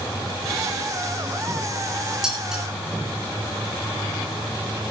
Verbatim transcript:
(no speech)